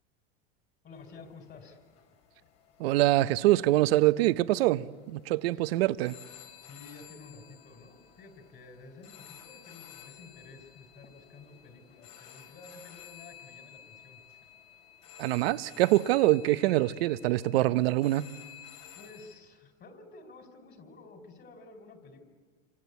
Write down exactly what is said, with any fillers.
Hola Marcial, ¿cómo estás? Hola Jesús, qué bueno saber de ti. ¿Qué pasó? Mucho tiempo sin verte. Sí, ya tiene un ratito, ¿no? Fíjate que desde hace poquito tengo como que ese interés de estar buscando películas, pero últimamente no veo nada que me llame la atención. Ah, ¿no más? ¿Qué has buscado? ¿En qué géneros quieres? Tal vez te puedo recomendar alguna. Pues realmente no estoy muy seguro. Quisiera ver alguna película.